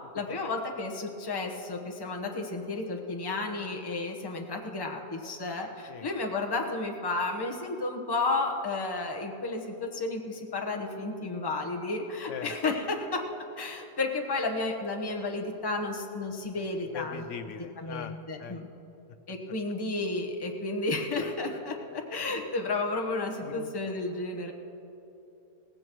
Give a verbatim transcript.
La prima volta che è successo che siamo andati ai Sentieri Tolkieniani e siamo entrati gratis, lui mi ha guardato e mi fa: "Mi sento un po', ehm, in quelle situazioni in cui si parla di finti invalidi." Certo. Perché poi la mia la mia invalidità non s non si vede È tanto visibile. Ah, fisicamente, mh. ecco. E quindi e quindi sembrava proprio una situazione del genere.